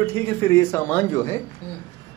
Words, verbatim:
तो ठीक है, फिर ये सामान जो है